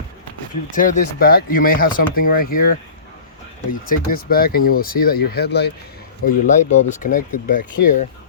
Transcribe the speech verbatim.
if you tear this back, you may have something right here. But you take this back and you will see that your headlight or your light bulb is connected back here.